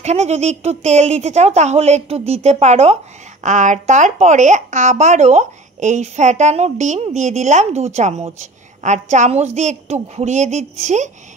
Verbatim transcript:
এখানে যদি একটু তেল দিতে চাও তাহলে একটু দিতে পারো। আর তারপরে আবারও এই ফ্যাটানো ডিম দিয়ে দিলাম দু চামচ, আর চামচ দিয়ে একটু ঘুরিয়ে দিচ্ছি।